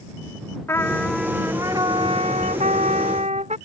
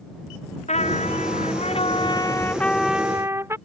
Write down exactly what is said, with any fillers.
(no speech)